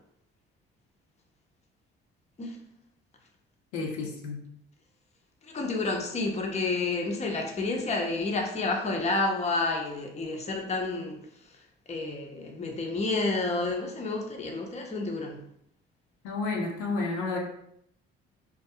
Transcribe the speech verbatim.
Qué difícil. Creo que con tiburón, sí, porque, no sé, la experiencia de vivir así abajo del agua y de, y de ser tan... eh, mete miedo, no sé, me gustaría, me gustaría ser un tiburón. Está bueno, está bueno, no lo